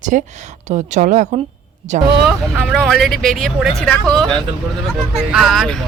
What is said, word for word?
লাগছে। তো চলো এখন যাও। আমরা অলরেডি বেরিয়ে পড়েছি, দেখো। আর